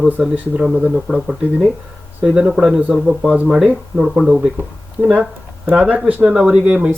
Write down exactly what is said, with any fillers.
ಸಲ್ಲಿಸಿದ್ರು ಅನ್ನೋದನ್ನು ಕೂಡ ಕೊಟ್ಟಿದ್ದೀನಿ. ಸೊ ಇದನ್ನು ಕೂಡ ನೀವು ಸ್ವಲ್ಪ ಪಾಸ್ ಮಾಡಿ ನೋಡ್ಕೊಂಡು ಹೋಗಬೇಕು. ಇನ್ನು ರಾಧಾಕೃಷ್ಣನ್ ಅವರಿಗೆ